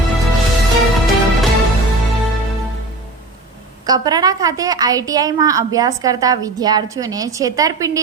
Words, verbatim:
કપરાડા ખાતે આઈટીઆઈમાં અભ્યાસ કરતા વિદ્યાર્થીઓને છેતરપિંડી